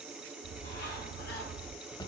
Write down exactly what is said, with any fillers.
(no speech)